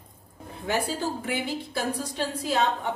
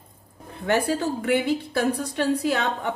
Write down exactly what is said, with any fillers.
वैसे तो ग्रेवी की कंसिस्टेंसी आप